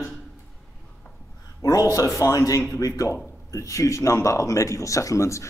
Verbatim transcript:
We're also finding that we've got a huge number of medieval settlements